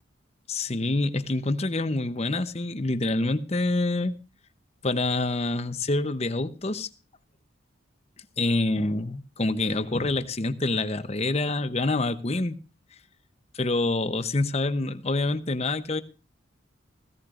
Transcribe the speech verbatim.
Sí, es que encuentro que es muy buena, sí, literalmente para ser de autos, eh, como que ocurre el accidente en la carrera, gana McQueen, pero sin saber obviamente nada que